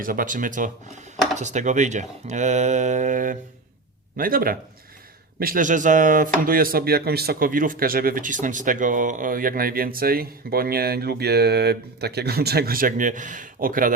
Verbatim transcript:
Zobaczymy, co, co z tego wyjdzie. Eee... No i dobra. Myślę, że zafunduję sobie jakąś sokowirówkę, żeby wycisnąć z tego jak najwięcej, bo nie lubię takiego czegoś, jak mnie okrada